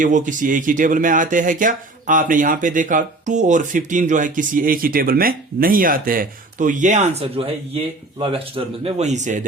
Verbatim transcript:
वो किसी एक ही टेबल में आते हैं क्या? आपने यहाँ पे देखा टू और फिफ्टीन जो है किसी एक ही टेबल में नहीं आते हैं, तो ये आंसर जो है ये लॉ ऑफ एक्स्ट्रा टर्म्स में वहीं से है।